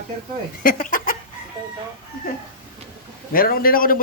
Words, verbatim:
To eh. Meron din ako